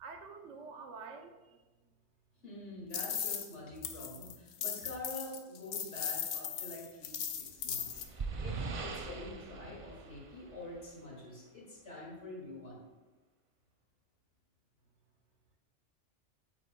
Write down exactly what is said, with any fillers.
I don't know why. Hmm, that's your smudging problem. Mascara goes bad after like three to six months. If it's getting dry or flaky or it smudges, it's time for a new one.